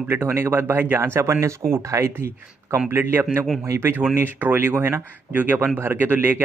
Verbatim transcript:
complete होने के बाद भाई जहाँ से अपन ने इसको उठाई थी कंप्लीटली अपने को वहीं पे छोड़नी इस ट्रॉली को, है ना, जो कि अपन भर के तो लेके